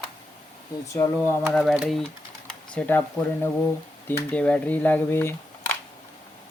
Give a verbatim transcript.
तो चलो हमारा बैटरी सेटअप করে নেব। তিনটে ব্যাটারি লাগবে।